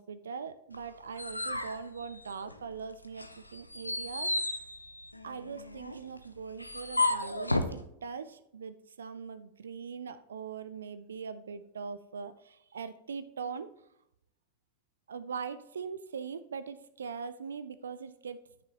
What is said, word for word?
hospital, but I also don't want dark colors near cooking areas. I was thinking of going for a balloon touch with some green or maybe a bit of uh, earthy tone. A white seems safe, but it scares me because it gets